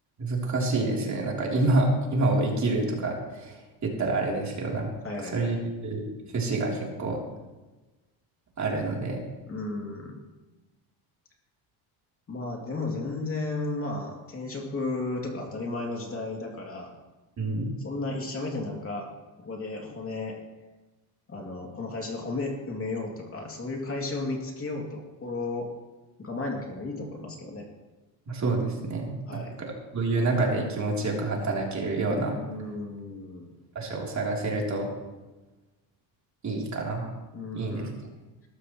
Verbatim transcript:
難しいですよね。なんか今、今を生きるとか言ったらあれですけど、なんかはいはいはい。そういう節が結構あるので、うん。まあでも全然まあ転職とか当たり前の時代だから、うん、そんな一社目でなんか、ここで骨、あの、この会社で骨埋めようとか、そういう会社を見つけようと心構えなくてもいいと思いますけどね。まあそうですね。なんはい。かそういう中で気持ちよく働けるようなうーん。場所を探せるといいかな。うーいいんです。ん。